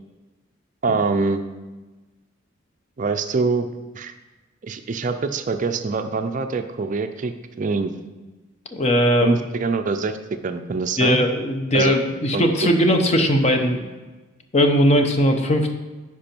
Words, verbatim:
Ähm, weißt du, ich, ich habe jetzt vergessen, wann, wann war der Koreakrieg? In den Ähm, fünfzigern oder sechzigern, kann das sein? der, Also, der, ich glaube, von, genau zwischen beiden, irgendwo neunzehnhundertfünfzig